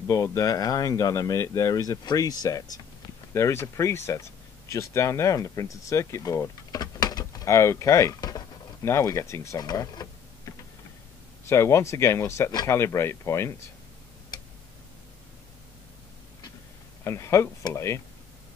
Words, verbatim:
But uh, hang on a minute, there is a preset. There is a preset just down there on the printed circuit board. Okay, now we're getting somewhere. So once again we'll set the calibrate point, and hopefully